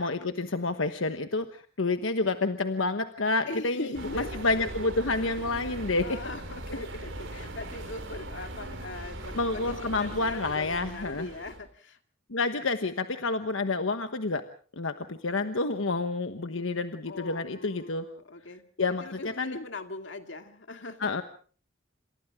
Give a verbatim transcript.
Mau ikutin semua fashion itu duitnya juga kenceng banget, Kak. Kita ini masih banyak kebutuhan yang lain deh. Berarti itu ber apa, eee, Mengukur berkompetisi dengan kemampuan orang lah ya, lain heeh. lagi ya. Enggak juga sih, tapi kalaupun ada uang aku juga nggak kepikiran tuh mau begini dan begitu dengan itu gitu. Oh, oke. Ya Berarti lebih maksudnya kan milih menabung aja. heeh.